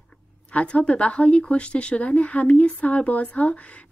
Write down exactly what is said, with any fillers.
حتی به بهای کشته شدن همه سربازها